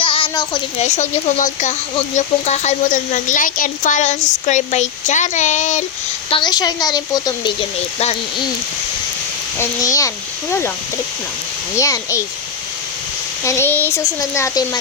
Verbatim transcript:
Ano ko din guys, huwag niyo po magka, huwag niyo pong kakalimutan mag-like and follow and subscribe my channel. Paki-share na rin po itong video na ito. Mm. And yan, wala lang, trip lang. Ayan, eh. Yan, eh, susunod natin man